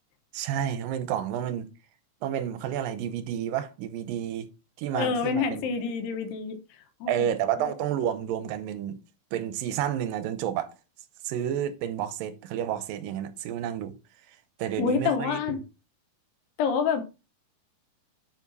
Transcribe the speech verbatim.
ใช่ต้องเป็นกล่องต้องเป็นต้องเป็นเขาเรียกอะไรดีวีดีปะดีวีดีที่เออมาที่เป็นแผ่นมาเป็นซีดีดีวีดีโอ้เออแต่ว่าต้องต้องรวมรวมกันเป็นเป็นซีซั่นหนึ่งอะจนจบอะซื้อเป็นบ็อกเซตเขาเรียกบ็อกเซตอย่างนั้นอะซื้อมานั่งดูแต่เดี๋ยวอุ้นี้ไม่ค่อยยแต่ว่าแต่ว่าแบบ